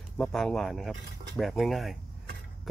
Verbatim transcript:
มะปรางหวานนะครับแบบง่ายๆ